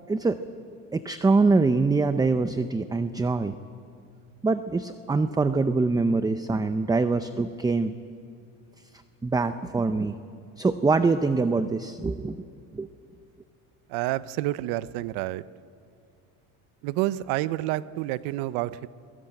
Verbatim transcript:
It's a extraordinary India diversity and joy, but it's unforgettable memories and diverse to came back for me. So, what do you think about this? Absolutely, you are saying right. Because I would like to let you know about it